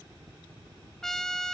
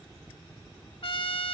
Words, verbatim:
(no speech)